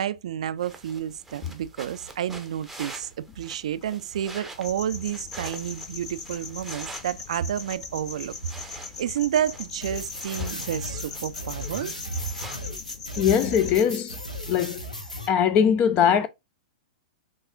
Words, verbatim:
Life never feels stuck because I notice, appreciate, and savor all these tiny, beautiful moments that other might overlook. Isn't that just the best superpower? Yes, it is. Like adding to that,